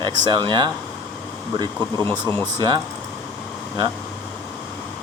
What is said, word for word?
Excelnya, berikut rumus-rumusnya ya.